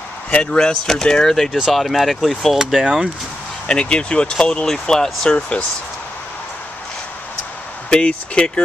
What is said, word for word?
headrests are there, they just automatically fold down, and it gives you a totally flat surface. Base kicker.